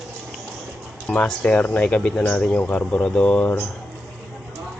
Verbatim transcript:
Master, na ikabit na natin yung carburetor.